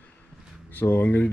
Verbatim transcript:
So I'm going to